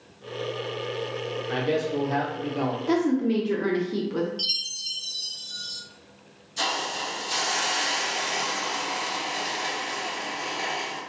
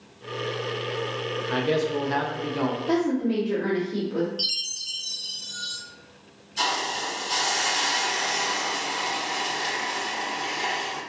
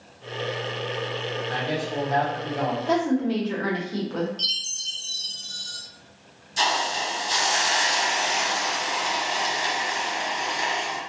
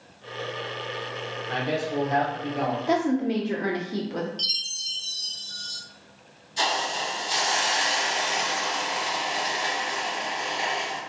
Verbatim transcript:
I guess we'll have to be going. Doesn't the Major earn a heap with...